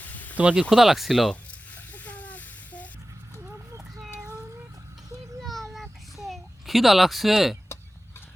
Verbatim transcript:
তোমার কি ক্ষুধা লাগছিল? খিদা লাগছে?